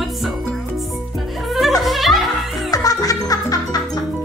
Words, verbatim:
It's so gross.